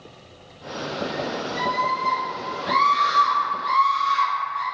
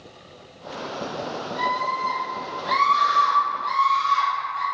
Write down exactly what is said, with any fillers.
(no speech)